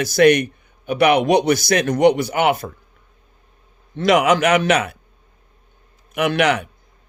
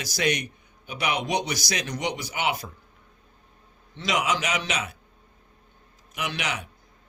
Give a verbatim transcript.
say about what was sent and what was offered. No, I'm, I'm not. I'm not.